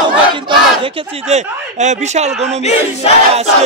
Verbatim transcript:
কিন্তু আমরা দেখেছি যে বিশাল গণমিছিল আজকে